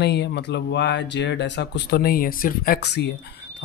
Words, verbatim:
नहीं है, मतलब वाई जेड ऐसा कुछ तो नहीं है, सिर्फ एक्स ही है।